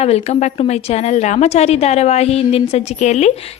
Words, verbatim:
welcome back to my channel Ramachari ಧಾರಾವಾಹಿ ಇಂದಿನ ಸಂಚಿಕೆಯಲ್ಲಿ